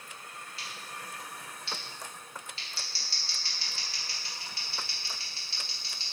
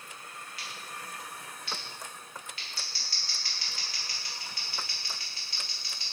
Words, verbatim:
(no speech)